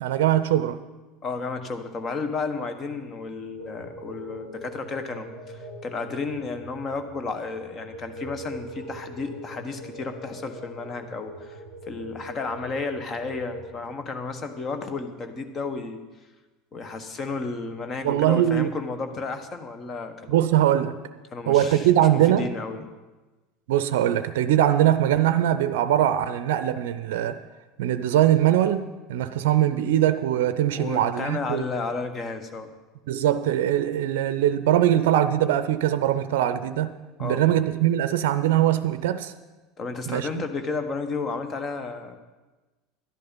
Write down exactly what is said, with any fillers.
انا جامعه شبرا. اه جامعة شبرا. طب هل بقى المعيدين وال... والدكاترة كده كانوا كانوا قادرين يعني ان هم يواكبوا الع- يعني كان في مثلا في تحدي... تحديث كتيرة بتحصل في المنهج او في الحاجة العملية الحقيقية، فهم كانوا مثلا بيواكبوا التجديد ده وي... ويحسنوا المناهج وكده والله ويفهمكم الموضوع بطريقة احسن، ولا كانوا بص هقول لك، كانوا هو مش التجديد مش مفيدين عندنا قوي؟ بص هقول لك التجديد عندنا في مجالنا احنا بيبقى عباره عن النقله من ال من الديزاين المانوال، انك تصمم بايدك وتمشي بمعادلات. وتعمل على على الجهاز اه. بالظبط. ال- ال- ال- البرامج اللي طالعه جديده بقى، في كذا برامج طالعه جديده. برنامج اه. التصميم الاساسي عندنا هو اسمه ايتابس. طب انت استخدمت ماشي. قبل كده البرامج دي وعملت عليها